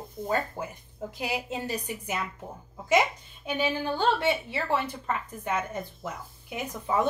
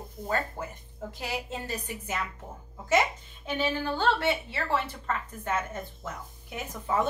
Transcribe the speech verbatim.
work with, okay, in this example, okay? And then in a little bit, you're going to practice that as well, okay? So follow